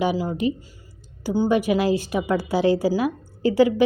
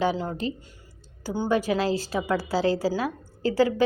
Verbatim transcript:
ನೋಡಿ ತುಂಬ ಜನ ಇಷ್ಟಪಡ್ತಾರೆ ಇದನ್ನು. ಇದ್ರ